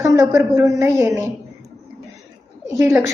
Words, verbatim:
रक्कम लवकर भरून न येणे ही लक्षणे